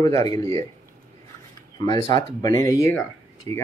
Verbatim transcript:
बाजार के लिए हमारे साथ बने रहिएगा। ठीक है।